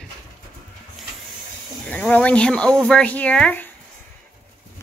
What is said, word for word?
And rolling him over here.